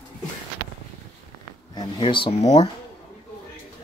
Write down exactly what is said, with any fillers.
And here's some more.